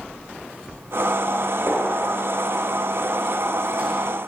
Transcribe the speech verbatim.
(no speech)